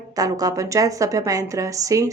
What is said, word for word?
તાલુકા પંચાયત સભ્ય મહેન્દ્રસિંહ